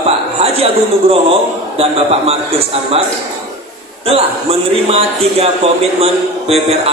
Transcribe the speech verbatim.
Bapak Haji Agung Nugroho dan Bapak Markus Anwar telah menerima tiga komitmen P P R A